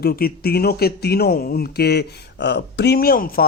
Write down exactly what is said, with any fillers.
क्योंकि तीनों के तीनों उनके प्रीमियम